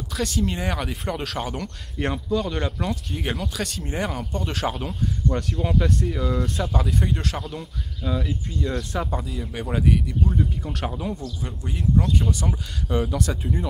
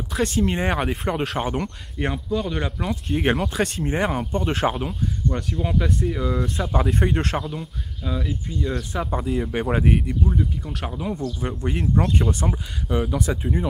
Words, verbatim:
très similaire à des fleurs de chardon et un port de la plante qui est également très similaire à un port de chardon. Voilà, si vous remplacez euh, ça par des feuilles de chardon euh, et puis euh, ça par des, ben, voilà, des, des boules de piquant de chardon, vous, vous voyez une plante qui ressemble euh, dans sa tenue, dans